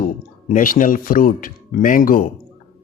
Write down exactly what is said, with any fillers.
National fruit mango.